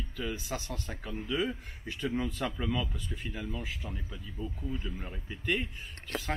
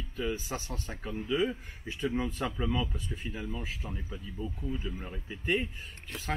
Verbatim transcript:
cinq cent cinquante-deux, et je te demande simplement, parce que finalement je t'en ai pas dit beaucoup, de me le répéter. Tu seras